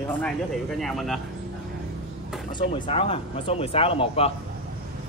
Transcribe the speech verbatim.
Hôm nay giới thiệu cả nhà mình nè, mã số mười sáu ha. Mã số mười sáu là một